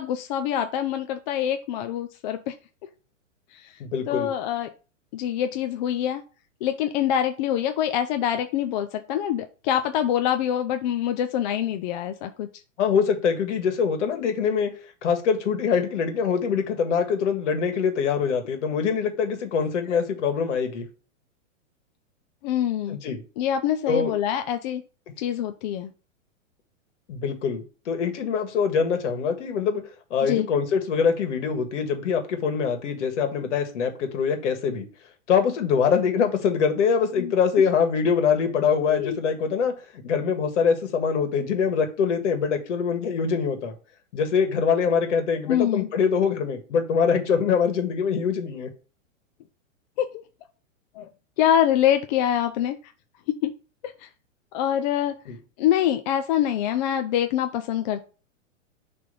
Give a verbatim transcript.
गुस्सा भी आता है, मन करता है एक मारूँ सर पे। तो बिल्कुल। अ, जी, ये चीज़ हुई है, लेकिन इनडायरेक्टली हुई है, कोई ऐसे डायरेक्ट नहीं बोल सकता ना ड क्या पता बोला भी हो बट मुझे सुनाई नहीं दिया ऐसा कुछ। हाँ, हो सकता है क्योंकि जैसे होता है ना देखने में खासकर छोटी हाइट की लड़कियाँ होती बड़ी खतरनाक है, तुरंत लड़ने के लिए तैयार हो जाती है, तो मुझे नहीं लगता किसी कॉन्सर्ट में ऐसी प्रॉब्लम आएगी। हुँ, जी, ये आपने तो सही बोला है, ऐसी चीज़ होती है। बिल्कुल, तो एक चीज़ मैं आपसे और जानना चाहूँगा कि मतलब अ, ये जी, जो कॉन्सर्ट्स वगैरह की वीडियो होती है, जब भी आपके फ़ोन में आती है, जैसे आपने बताया स्नैप के थ्रू या कैसे भी, तो आप उसे दोबारा देखना पसंद करते हैं या बस एक तरह से हाँ, वीडियो बना ली, पड़ा हुआ है, जैसे लाइक होता है ना, घर में बहुत सारे ऐसे सामान होते हैं, जिन्हें हम रख तो लेते हैं, बट एक्चुअल में उनका यूज़ नहीं होता। जैसे घरवाले हमारे कहते हैं कि बेटा तुम हुँ। पढ़े तो हो घर में, बट तुम्हारा एक्चुअल में हमारी ज़िंदगी में यूज़ नहीं है। क्या रिलेट किया है आपने? और जी, नहीं, ऐसा नहीं है, मैं देखना पसंद कर